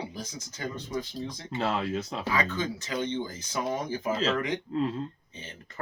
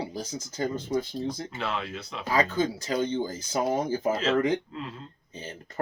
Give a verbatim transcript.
don't listen to Taylor Swift's music. Nah, yeah, it's not for I me. couldn't tell you a song if I yeah. heard it. Mm-hmm. And